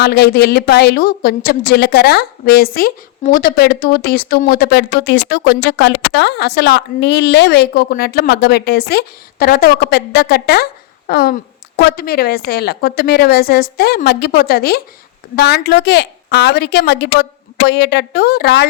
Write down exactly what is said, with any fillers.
నాలుగైదు ఎల్లిపాయలు, కొంచెం జీలకర్ర వేసి మూత పెడుతూ తీస్తూ మూత పెడుతూ తీస్తూ కొంచెం కలుపుతా అసలు నీళ్ళే వేయకోకున్నట్లు మగ్గబెట్టేసి తర్వాత ఒక పెద్ద కట్ట కొత్తిమీర వేసేయాలి. కొత్తిమీర వేసేస్తే మగ్గిపోతుంది. దాంట్లోకి ఆవిరికే మగ్గిపో పోయేటట్టు రాళ్ళ